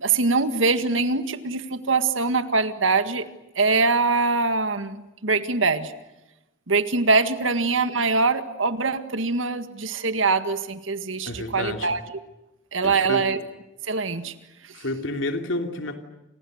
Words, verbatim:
assim, não vejo nenhum tipo de flutuação na qualidade, é a Breaking Bad. Breaking Bad, para mim, é a maior obra-prima de seriado, assim, que existe, é de qualidade. Ela, ela é excelente. Foi o primeiro que eu que me